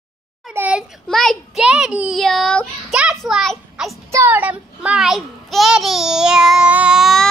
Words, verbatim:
My video. That's why I started my video.